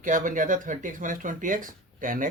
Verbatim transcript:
क्या बन जाता है thirty x minus twenty x ten x